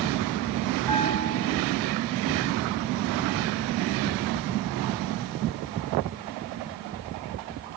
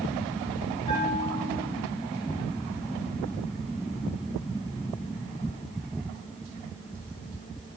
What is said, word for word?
(no speech)